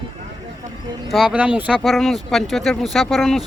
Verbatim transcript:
તો આ બધા મુસાફરોનું પંચોતેર મુસાફરોનું